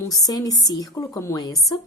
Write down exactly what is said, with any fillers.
um semicírculo como essa.